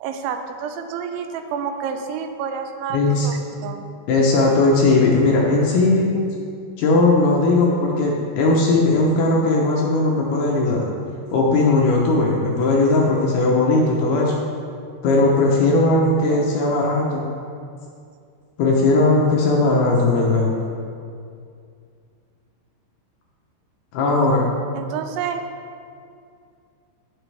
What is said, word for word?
Exacto, entonces tú dijiste como que el Civic podría ser una Es, buena opción. exacto, el Civic. Mira, el Civic, yo lo digo porque es un Civic, es un carro que más o menos me puede ayudar. Opino yo, tú ves, me puede ayudar porque se ve bonito y todo eso. Pero prefiero algo que sea barato. Prefiero algo que sea barato, en verdad. Ahora, Entonces,